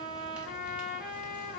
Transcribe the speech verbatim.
(no speech)